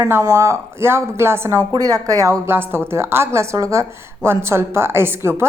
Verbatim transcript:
ನಾವು ಯಾವ್ದು ಗ್ಲಾಸ್ ನಾವು ಕುಡಿಲಾಕ ಯಾವ ಗ್ಲಾಸ್ ತೊಗೋತೀವಿ ಆ ಗ್ಲಾಸ್ ಒಳಗೆ ಒಂದು ಸ್ವಲ್ಪ ಐಸ್ ಕ್ಯೂಬ್